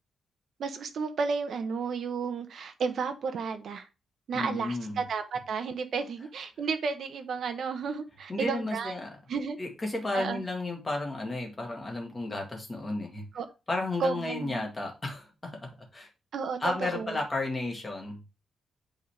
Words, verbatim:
Mas gusto mo pala yung ano, yung evaporada na Alaska Mm. dapat, ah, hindi puwedeng hindi puwedeng ibang ano, Hindi ibang naman brand. sa eh, kasi parang Oo. yun lang yung parang ano, eh, parang alam kong gatas noon, eh. Co Parang hanggang ngayon common. yata. Oo, Ah, meron totoo. pala Carnation.